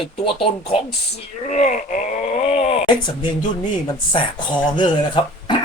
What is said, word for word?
ตัวตนของเสือเอ็กซ์สำเนียงยุ่นนี่มันแสบคอเลยนะครับ